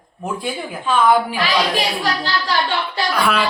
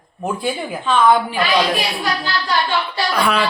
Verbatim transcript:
Mood change हो गया? हाँ अब नहीं। डॉक्टर